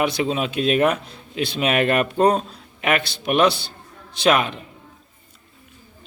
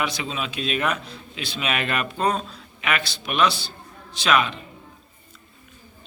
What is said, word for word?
चार से गुना कीजिएगा तो इसमें आएगा आपको एक्स प्लस चार।